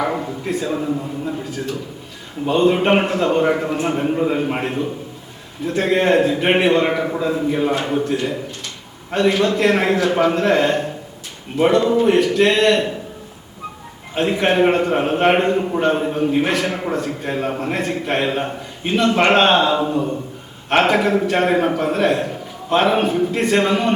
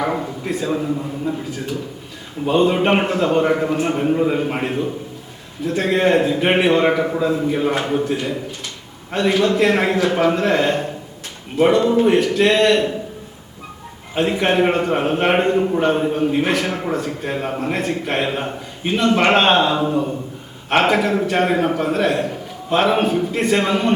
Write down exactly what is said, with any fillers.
Fifty seven ಅನ್ನೋದನ್ನು ಬಿಡಿಸಿದ್ದು ಬಹುದೊಡ್ಡ ಮಟ್ಟದ ಹೋರಾಟವನ್ನು ಬೆಂಗಳೂರಲ್ಲಿ ಮಾಡಿದ್ದು. ಜೊತೆಗೆ ಜಿಡ್ಡಹಳ್ಳಿ ಹೋರಾಟ ಕೂಡ ನಿಮಗೆಲ್ಲ ಗೊತ್ತಿದೆ. ಆದರೆ ಇವತ್ತೇನಾಗಿದೆಪ್ಪ ಅಂದರೆ ಬಡವರು ಎಷ್ಟೇ ಅಧಿಕಾರಿಗಳ ಹತ್ರ ಅಲದಾಡಿದ್ರು ಕೂಡ ಅವರಿಗೆ ಒಂದು ನಿವೇಶನ ಕೂಡ ಸಿಗ್ತಾಯಿಲ್ಲ, ಮನೆ ಸಿಗ್ತಾಯಿಲ್ಲ. ಇನ್ನೊಂದು ಭಾಳ ಒಂದು ಆತಂಕದ ವಿಚಾರ ಏನಪ್ಪ ಅಂದರೆ ಫಾರಮ್ ಫಿಫ್ಟಿ ಸೆವೆನ್ನು